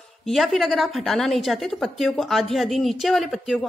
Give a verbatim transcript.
या फिर अगर आप हटाना नहीं चाहते तो पत्तियों को आधी आधी नीचे वाले पत्तियों को